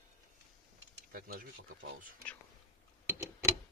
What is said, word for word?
Так нажми пока паузу.